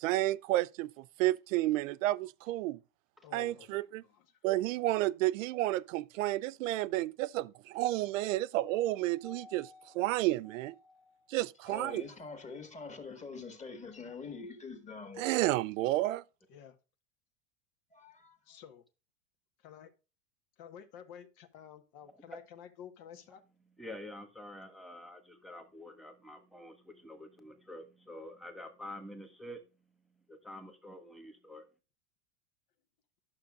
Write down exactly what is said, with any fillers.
Same question for fifteen minutes. That was cool. I ain't tripping. But he wanna he wanna complain. This man been this a grown man. This an old man too. He just crying, man. Just All right, crying. it's time for it's time for the closing statements, man. We need to get this done with. Damn, boy. Yeah. So can I can I wait wait wait um, um can I can I go can I start? Yeah, yeah, I'm sorry. Uh, I just got off work. I, my phone switching over to my truck. So I got five minutes set. The time will start when you start.